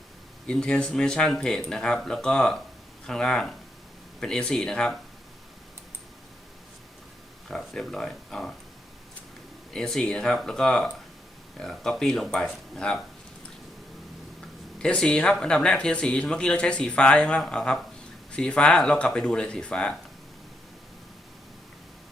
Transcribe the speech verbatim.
Intention Page นะครับแล้วก็ข้างล่างเป็น เอ โฟร์ นะครับครับเรียบร้อยอ๋อ เอ โฟร์ นะครับแล้วก็ Copy ลงไปนะครับเทสสีครับอันดับแรกเทสสีเมื่อกี้เราใช้สีฟ้าใช่ไหมเอาครับสีฟ้าเรากลับไปดูเลยสีฟ้า